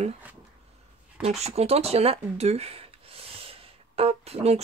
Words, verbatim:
Donc je suis contente, il y en a deux. Hop, donc